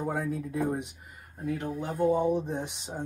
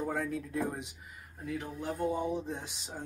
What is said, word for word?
What I need to do is I need to level all of this.